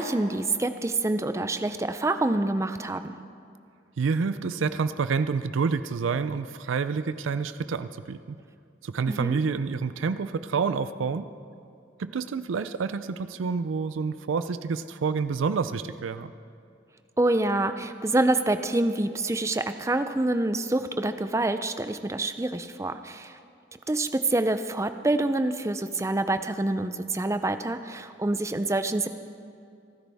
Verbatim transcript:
die skeptisch sind oder schlechte Erfahrungen gemacht haben? Hier hilft es, sehr transparent und geduldig zu sein und freiwillige kleine Schritte anzubieten. So kann die Mhm. Familie in ihrem Tempo Vertrauen aufbauen. Gibt es denn vielleicht Alltagssituationen, wo so ein vorsichtiges Vorgehen besonders wichtig wäre? Oh ja, besonders bei Themen wie psychische Erkrankungen, Sucht oder Gewalt stelle ich mir das schwierig vor. Gibt es spezielle Fortbildungen für Sozialarbeiterinnen und Sozialarbeiter, um sich in solchen